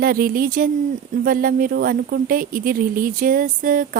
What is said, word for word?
ఇలా రిలీజియన్ వల్ల మీరు అనుకుంటే ఇది రిలీజియస్